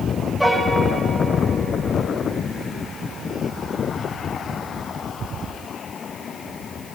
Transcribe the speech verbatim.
(no speech)